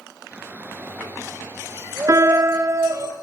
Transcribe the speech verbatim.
(no speech)